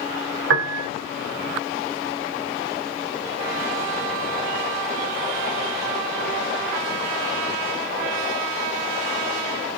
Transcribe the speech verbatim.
(no speech)